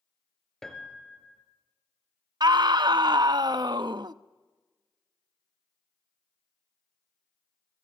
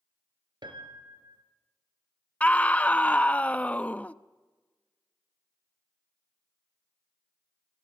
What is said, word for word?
Ow!